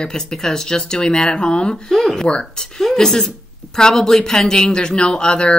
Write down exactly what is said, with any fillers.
therapist because just doing that at home hmm. worked. Hmm. This is probably pending. There's no other